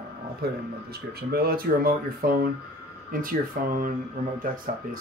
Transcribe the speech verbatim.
I'll put it in the description. But it lets you remote your phone into your phone, remote desktop basically.